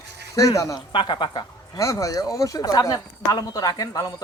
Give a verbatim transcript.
সেই দানা পাকা পাকা। হ্যাঁ ভাই অবশ্যই পাকা। আপনি ভালো মতো রাখেন, ভালো মতো